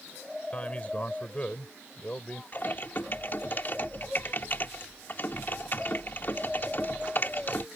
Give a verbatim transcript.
Time he's gone for good. They'll be.